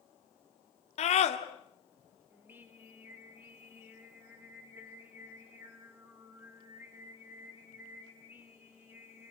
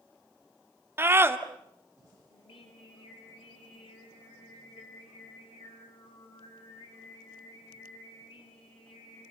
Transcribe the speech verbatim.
Ah!